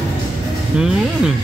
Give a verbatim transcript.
อืม